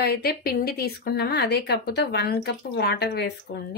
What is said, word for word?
అయితే పిండి తీసుకున్నామో అదే కప్పుతో వన్ కప్ వాటర్ వేసుకోండి.